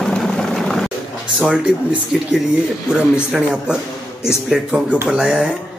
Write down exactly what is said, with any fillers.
Salty biscuit के लिए पूरा मिश्रण यहाँ पर इस प्लेटफॉर्म के ऊपर लाया है।